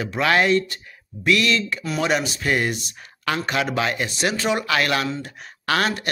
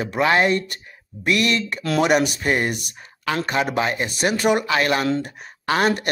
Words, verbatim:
a bright, big modern space anchored by a central island and a